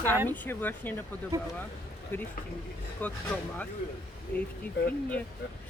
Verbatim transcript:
A mi się właśnie napodobała Krystynie Scott Thomas w tym filmie